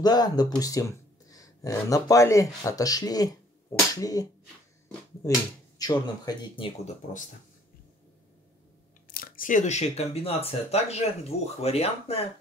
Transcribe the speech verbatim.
Да, допустим, напали, отошли, ушли. И черным ходить некуда просто. Следующая комбинация также двухвариантная.